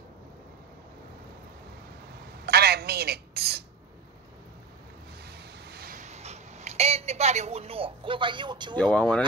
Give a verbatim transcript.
And I mean it. Anybody who know, go over YouTube. Yo, I want